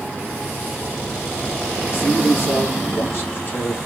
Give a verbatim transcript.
See himself watched the